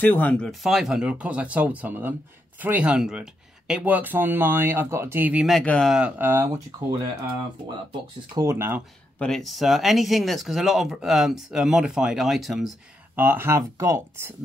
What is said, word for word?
two hundred, five hundred, of course I've sold some of them, three hundred. It works on my, I've got a D V Mega, uh, what do you call it, uh, I forgot what that box is called now, but it's uh, anything that's, because a lot of um, uh, modified items uh, have got